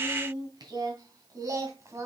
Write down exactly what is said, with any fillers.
mindre lekvar.